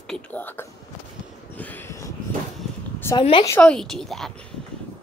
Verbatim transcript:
Good luck. So make sure you do that.